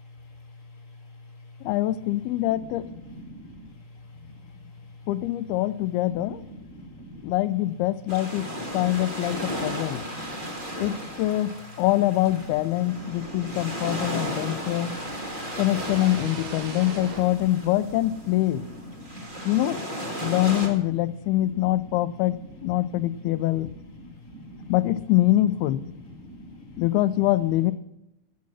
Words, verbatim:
I was thinking that uh, putting it all together, like the best life is kind of like a puzzle. It's uh, all about balance between comfort and adventure, connection and independence, I thought, and work and play. You know, learning and relaxing is not perfect, not predictable, but it's meaningful because you are living